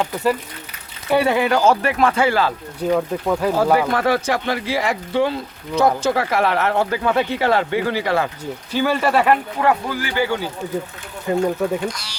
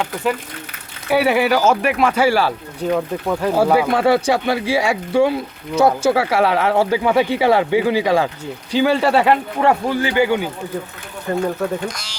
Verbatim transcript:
পারতেছেন এই দেখেন এটা অর্ধেক মাথায় লাল জি অর্ধেক মাথায় অর্ধেক মাথা হচ্ছে আপনার গিয়ে একদম চকচকা কালার আর অর্ধেক মাথা কি কালার বেগুনি কালার জি ফিমেলটা দেখেন পুরো ফুললি বেগুনি এই যে ফিমেলটা দেখেন